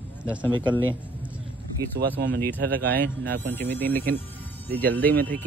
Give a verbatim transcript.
दर्शन भी कर लिए क्योंकि सुबह सुबह मंदिर से तक आए नाग पंचमी दिन, लेकिन जल्दी में थे कि